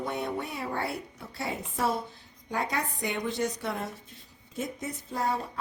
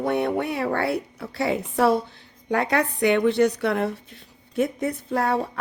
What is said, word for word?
win-win, right? Okay, so like I said, we're just gonna get this flour